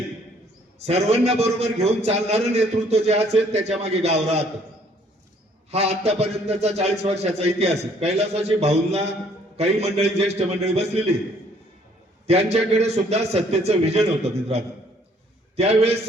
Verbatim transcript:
सर्वांना बरोबर घेऊन चालणारं नेतृत्व जे असेल त्याच्या मागे गाव राहत. हा आतापर्यंतचा चाळीस वर्षाचा इतिहास आहे. कैलासवासी भाऊंना काही मंडळी ज्येष्ठ मंडळी बसलेली त्यांच्याकडे सुद्धा सत्तेचं विजन होतं मित्रांनो. त्यावेळेस